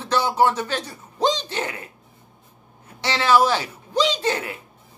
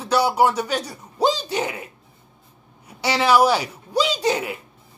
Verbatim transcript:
doggone division. We did it. In L A, we did it.